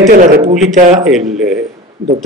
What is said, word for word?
de la República, el eh, doctor